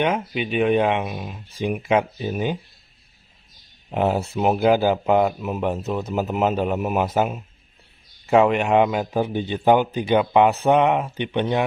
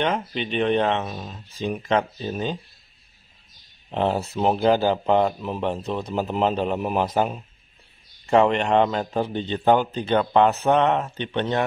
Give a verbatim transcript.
Ya, video yang singkat ini uh, semoga dapat membantu teman-teman dalam memasang K W H meter digital tiga pasa tipenya